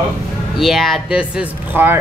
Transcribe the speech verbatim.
Yeah, this is part